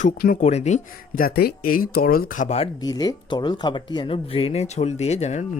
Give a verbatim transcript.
শুকনো করে দিই, যাতে এই তরল খাবার দিলে তরল খাবারটি যেন ড্রেনে ছল দিয়ে যেন